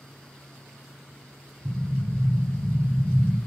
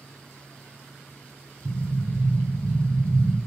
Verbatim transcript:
(no speech)